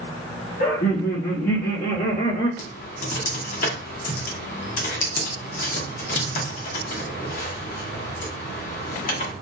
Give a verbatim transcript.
(no speech)